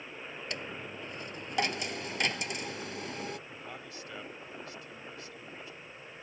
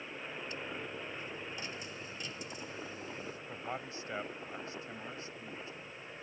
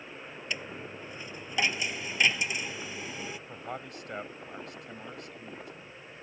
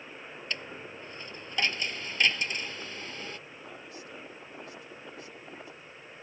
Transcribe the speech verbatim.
The hockey step has two more speed.